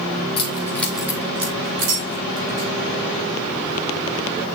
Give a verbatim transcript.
(no speech)